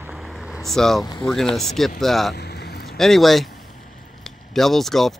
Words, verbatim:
So we're gonna skip that. Anyway, Devil's Golf